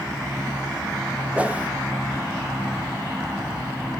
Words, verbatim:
(no speech)